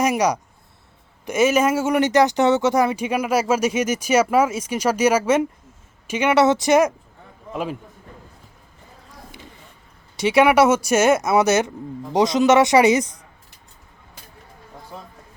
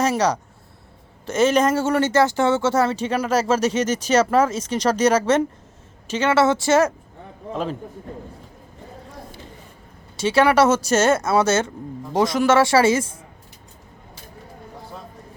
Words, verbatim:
লেহেঙ্গা। তো এই লেহেঙ্গাগুলো নিতে আসতে হবে কোথায়, আমি ঠিকানাটা একবার দেখিয়ে দিচ্ছি, আপনার স্ক্রিনশট দিয়ে রাখবেন। ঠিকানাটা হচ্ছে ঠিকানাটা হচ্ছে আমাদের বসুন্ধরা শাড়িজ